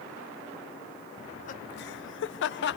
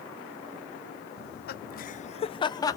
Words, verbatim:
(no speech)